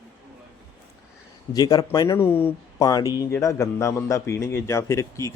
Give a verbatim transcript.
ਜੇਕਰ ਆਪਾਂ ਇਹਨਾਂ ਨੂੰ ਪਾਣੀ ਜਿਹੜਾ ਗੰਦਾ ਮੰਦਾ ਪੀਣਗੇ ਜਾਂ ਫਿਰ ਕੀ